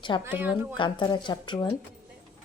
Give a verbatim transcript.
chapter one, Kantara chapter one.